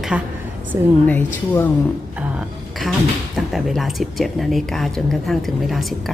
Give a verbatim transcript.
ค่ะซึ่งในช่วงค่ำตั้งแต่เวลาสิบเจ็ดนาฬิกาจนกระทั่งถึงเวลาสิบเก้า